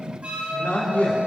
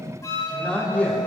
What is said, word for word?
Not yet.